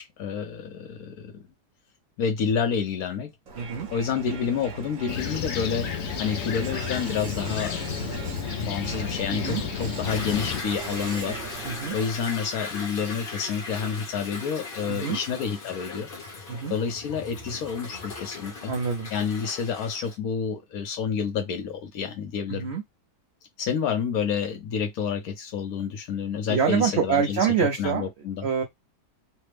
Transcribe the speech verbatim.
Eee, ve dillerle ilgilenmek. Hı hı. O yüzden dil bilimi okudum. Dil bilimi de böyle, hani, filolojiden biraz daha, eee, bağımsız bir şey. Yani çok çok daha geniş bir alanı var. Hı hı. O yüzden mesela ilgilerime kesinlikle hem hitap ediyor, Hı eee, hı. işime de hitap ediyor. Hı hı. Dolayısıyla etkisi olmuştur kesinlikle. Anladım. Yani lisede az çok bu, eee, son yılda belli oldu yani Hı diyebilirim. hı. Senin var mı böyle direkt olarak etkisi olduğunu düşündüğün, özellikle Yani ben lisede çok bence lise erken bir çok önemli yaşta, o konuda. ııı